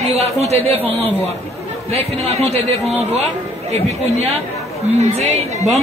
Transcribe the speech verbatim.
Il racontait devant l'envoi. Là, il finit raconter devant l'envoi. Et puis, qu'on y a, on dit, bon,